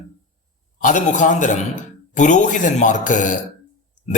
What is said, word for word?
അത് മുഖാന്തരം പുരോഹിതന്മാർക്ക്